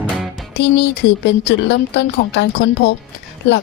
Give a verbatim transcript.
ที่นี่ถือเป็นจุดเริ่มต้นของการค้นพบหลัก